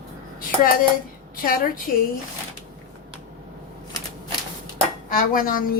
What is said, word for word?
shredded cheddar cheese. I went on